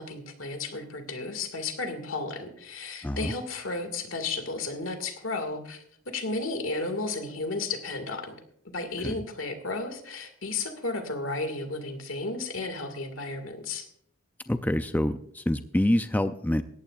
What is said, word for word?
helping plants reproduce by spreading pollen. They Uh-huh. help fruits, vegetables, and nuts grow, which many animals and humans depend on. By Okay. aiding plant growth, bees support a variety of living things and healthy environments. Okay. So since bees help ma-